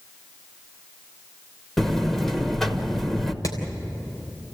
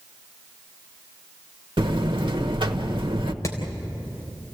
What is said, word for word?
(no speech)